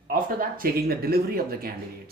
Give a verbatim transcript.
After that, checking the delivery of the candidates.